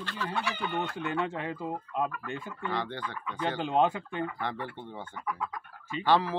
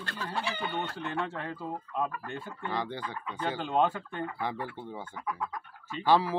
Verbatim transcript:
हैं तो दोस्त लेना चाहे तो आप दे सकते हैं। हाँ दे सकते हैं, या दिलवा सकते हैं। हाँ बिल्कुल दिलवा सकते हैं। ठीक, हम